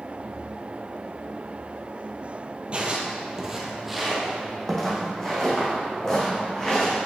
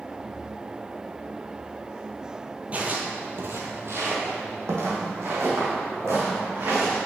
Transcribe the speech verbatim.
(no speech)